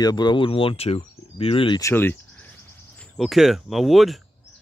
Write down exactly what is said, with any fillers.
Yeah, but I wouldn't want to. It'd be really chilly. Okay, my wood.